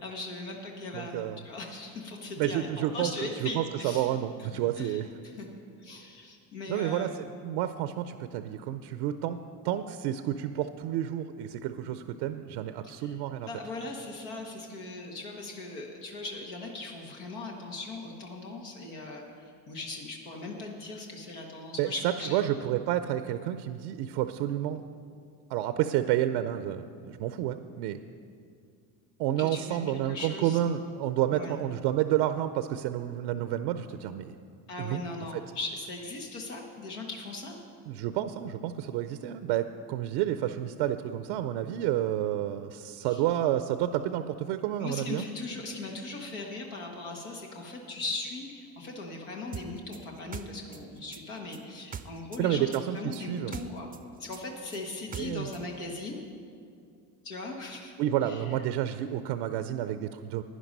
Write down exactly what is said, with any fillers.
Ah mais je savais même pas qu'il y avait Donc un nom, heu, tu vois? Pour te beh, dire, je et je pourtant je pense te je pense que ça va avoir un nom, tu vois? C'est Mais Non, mais voilà, c'est hem moi, franchement, tu peux t'habiller comme tu veux, tant tant que c'est ce que tu portes tous les jours et que c'est quelque chose que tu aimes, j'en ai absolument rien à Bah, faire. voilà, c'est ça, c'est ce que tu vois? Parce que, tu vois, je il y en a qui font vraiment attention aux tendances et heu, moi je sais je pourrais même pas te dire ce que c'est la tendance. Moi, Beh, je ça, tu vois, je pourrais pas être avec quelqu'un qui me dit: «Il faut absolument» alors après, si elle paye elle-même, hein, je je m'en fous, hein, mais on est Que tu ensemble, mettes on a un quelque compte chose commun, on doit mettre ouais. on je dois mettre de l'argent parce que c'est la nou la nouvelle mode, je vais te dire: «Mais Ah ouais, non, non, en non, fait». ch ça existe ça? Des gens qui font ça? Je pense, hein, je pense que ça doit exister, hein. Bah, comme je disais, les fashionistas, les trucs comme ça, à mon avis, heu, ça doit ça doit taper dans le portefeuille commun, à Moi, mon ce qui avis, me hein. fait toujours ce qui m'a toujours fait rire par rapport à ça, c'est qu'en fait, tu suis en fait, on est vraiment des moutons, enfin pas nous parce qu'on on suit pas, mais en gros, Oui, non, les mais gens les sont personnes qui vraiment des suivent moutons, quoi. Parce qu'en fait, c'est c'est dit dans un magazine, tu vois? Oui, voilà, moi déjà, je lis aucun magazine avec des trucs de